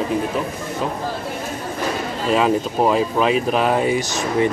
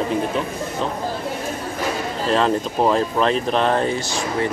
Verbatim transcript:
Ito, ito. Ayan, ito po ay fried rice with